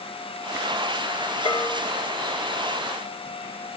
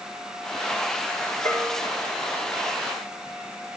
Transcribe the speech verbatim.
(no speech)